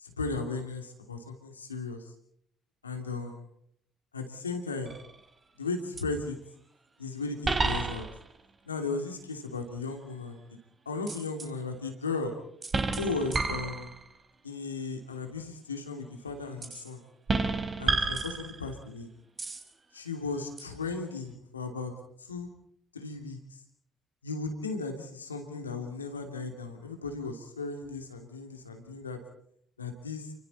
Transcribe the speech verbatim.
spread awareness about something serious. And um, at the same time, the way it spreads it is really big out. Now there was this case about a young woman. I was not a young woman, but a girl who was um, in a, an abusive situation with the father and the son, and unfortunately passed away. She was trending for about two, three weeks. You would think that this is something that will never die down. Everybody was swearing this and doing this and doing that. That this